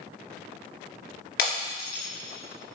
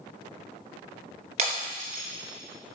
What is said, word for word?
(no speech)